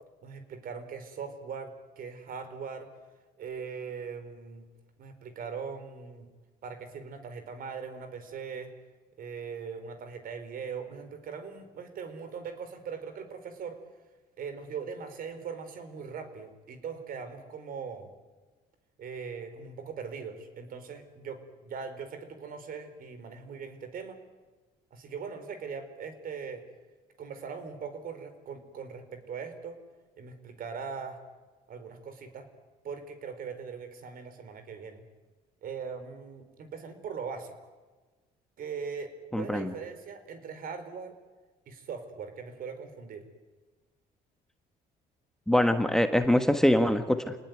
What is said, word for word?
nos explicaron qué es software, qué es hardware, eh, nos explicaron para qué sirve una tarjeta madre en una P C, eh, una tarjeta de video, nos explicaron un, este, un montón de cosas, pero creo que el profesor eh, nos dio demasiada información muy rápido y todos quedamos como, eh, como un poco perdidos. Entonces, yo, ya, yo sé que tú conoces y manejas muy bien este tema, así que bueno, no sé, quería este, que conversáramos un poco con, con, con respecto a esto y me explicaras algunas cositas, porque creo que voy a tener un examen la semana que viene. Eh, empecemos por lo básico. Que, ¿cuál es la Comprendo. diferencia entre hardware y software? Que me suele confundir. Bueno, es, mu- es- es muy sencillo, mano, escucha.